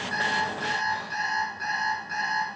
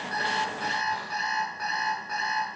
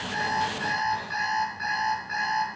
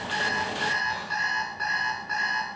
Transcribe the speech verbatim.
(no speech)